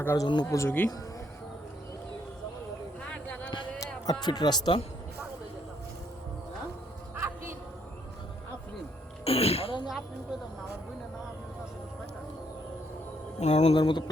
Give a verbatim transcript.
থাকার জন্য উপযোগী। আট ফিট রাস্তা। ওনার মতো